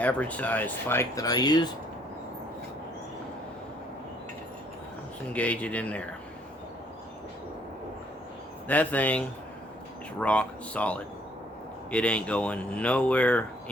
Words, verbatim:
average size spike that I use. Let's engage it in there. That thing is rock solid. It ain't going nowhere